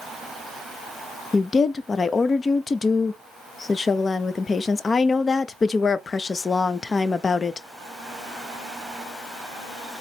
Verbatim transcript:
You did what I ordered you to do, said Chauvelin with impatience. I know that, but you were a precious long time about it.